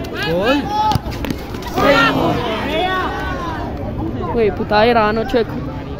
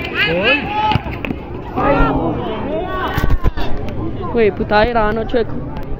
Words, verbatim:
Uầy, puta era, no chueco.